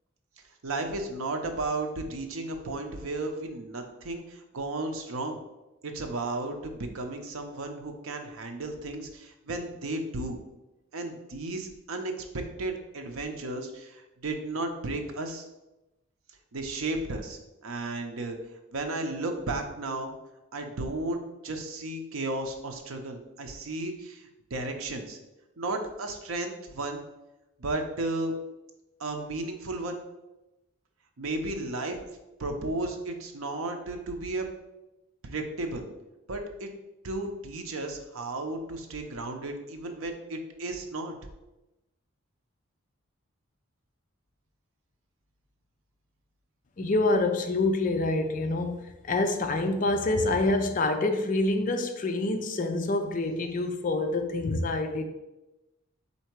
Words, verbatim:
Life is not about reaching a point where we nothing goes wrong. It's about becoming someone who can handle things when they do. And these unexpected adventures did not break us, they shaped us. And uh, when I look back now, I don't just see chaos or struggle. I see directions, not a strength one, but uh, a meaningful one. Maybe life propose it's not to be a predictable, but it to teach us how to stay grounded even when it is not. You are absolutely right. You know, as time passes, I have started feeling a strange sense of gratitude for the things I did